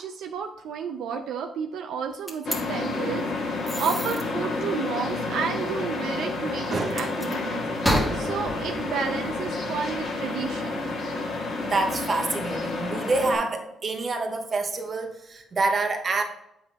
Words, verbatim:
Just about throwing water, people also visit temples, offer food to monks, and do merit based activities. So it balances fun with tradition. That's fascinating. Do they have any other festival that are